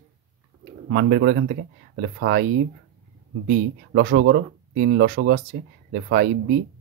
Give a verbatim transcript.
মান বের করে এখান থেকে, তাহলে ফাইভ বি লসগু করো, তিন লসগু আসছে, তাহলে ফাইভ বি